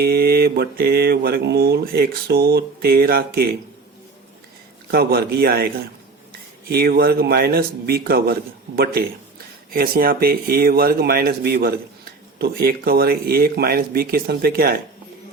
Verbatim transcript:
ए बटे वर्गमूल एक सौ तेरह के का वर्ग ये आएगा ए वर्ग माइनस बी का वर्ग बटे ऐसे यहाँ पे ए वर्ग माइनस बी वर्ग, तो एक का वर्ग एक माइनस बी के स्थान पे क्या है